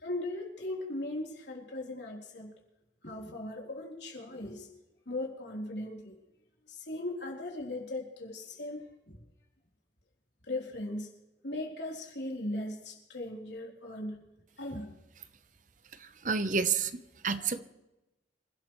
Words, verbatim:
And do you think memes help us in accept of our own choice more confidently? Seeing other related to same preference make us feel less stranger or alone. Uh, yes, accept